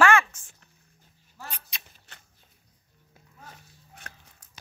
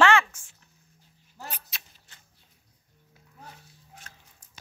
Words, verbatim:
Max!